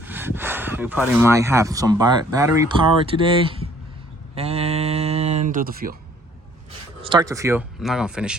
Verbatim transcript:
We probably might have some bar battery power today. And do the fuel. Start the fuel. I'm not gonna finish it.